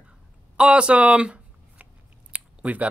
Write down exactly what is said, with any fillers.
Awesome! We've got